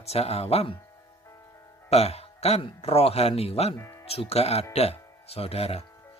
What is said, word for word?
saja awam. Bahkan rohaniwan juga ada, saudara.